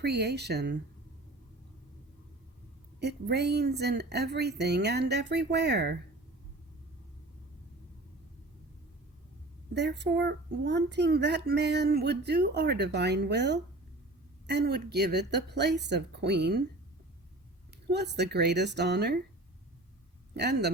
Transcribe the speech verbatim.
creation. It reigns in everything and everywhere. Therefore, wanting that man would do our divine will, and would give it the place of queen, was the greatest honor, and the